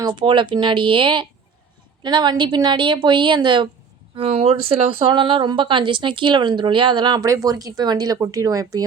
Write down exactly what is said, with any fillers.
நாங்கள் போகல பின்னாடியே, இல்லைனா வண்டி பின்னாடியே போய் அந்த ஒரு சில சோளம்லாம் ரொம்ப காஞ்சிச்சுன்னா கீழே விழுந்துடும் இல்லையா, அதெல்லாம் அப்படியே பொறுக்கிட்டு போய் வண்டியில் கொட்டிடுவோம் எப்பயும்.